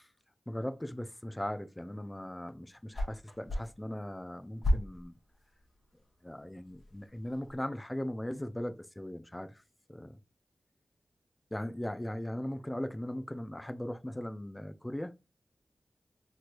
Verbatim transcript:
ما جربتش، بس مش عارف يعني، انا ما مش مش حاسس، لا مش حاسس ان انا ممكن، يعني ان إن انا ممكن اعمل حاجه مميزه في بلد اسيويه، مش عارف. يعني يعني يعني يعني انا ممكن اقول لك ان انا ممكن احب اروح مثلا كوريا.